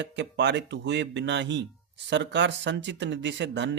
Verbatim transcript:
के पारित हुए बिना ही सरकार संचित निधि से धन